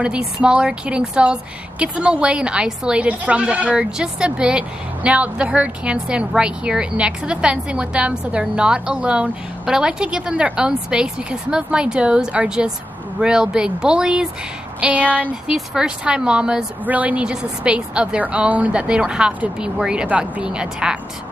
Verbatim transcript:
one of these smaller kidding stalls, gets them away and isolated from the herd just a bit. Now the herd can stand right here next to the fencing with them, so they're not alone, but I like to give them their own space because some of my does are just real big bullies, and these first time mamas really need just a space of their own that they don't have to be worried about being attacked.